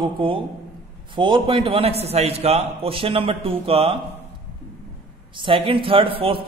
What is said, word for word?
को four point one exercise का question number two का सेकंड थर्ड फोर्थ